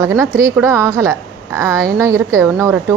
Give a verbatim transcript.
அவளுக்கு இன்னும் த்ரீ கூட ஆகலை, இன்னும் இருக்குது, இன்னும் ஒரு டூ